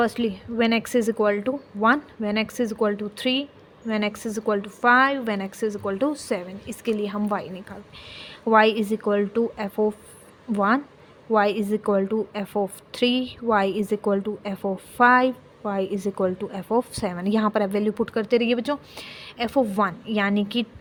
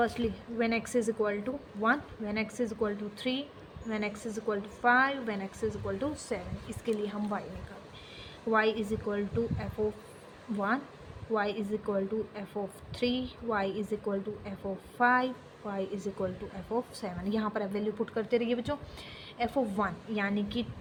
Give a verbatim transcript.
Firstly, when x is equal to one, when x is equal to three, when x is equal to five, when x is equal to seven. इसके लिए हम y निकालें. y is equal to f of one, y is equal to f of three, y is equal to f of five, y is equal to f of seven. यहाँ पर आप value put करते रहिए बच्चों. f of one यानी कि